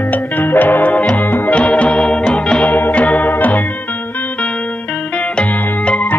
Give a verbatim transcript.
(no speech)